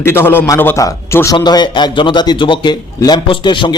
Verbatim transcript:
এটি তো হলো মানবতা। চোর সন্দেহে এক জনজাতি যুবককে ল্যাম্পপোস্টের সঙ্গে